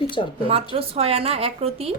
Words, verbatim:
মাত্র ছয় আনা এক রতি